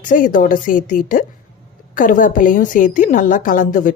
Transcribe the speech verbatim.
இதோட சேர்த்திட்டு கருவேப்பிலையும் சேர்த்து நல்லா கலந்து விட்டு